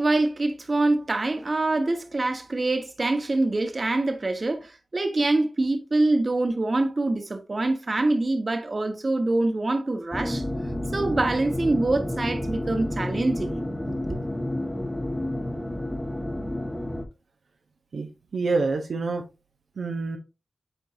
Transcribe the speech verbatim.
While kids want time, uh, this clash creates tension, guilt, and the pressure. Like young people don't want to disappoint family but also don't want to rush. So balancing both sides become challenging. Y- Yes, you know, mm,